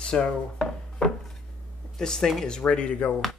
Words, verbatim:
So this thing is ready to go